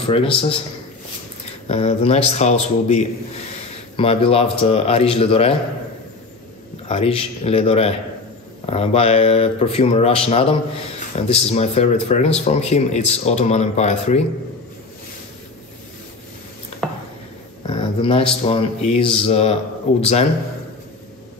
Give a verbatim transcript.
fragrances. Uh, the next house will be my beloved uh, Arij Le Doré, Arij Le Doré, uh, by uh, perfumer Russian Adam. And this is my favorite fragrance from him. It's Ottoman Empire three. Uh, the next one is uh, Oud Zen,